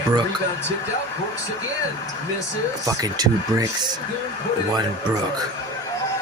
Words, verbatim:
Brooke. Fucking two bricks, one Brooke.